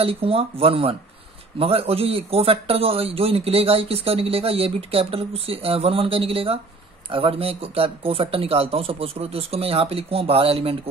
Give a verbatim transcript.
लिखूंगा one one, मगर और जो ये को फैक्टर जो जो निकलेगा ये किसका निकलेगा, ये भी कैपिटल वन वन का निकलेगा। अगर मैं को फैक्टर निकालता हूँ सपोज करो, तो इसको मैं यहाँ पे लिखूंगा बाहर एलिमेंट को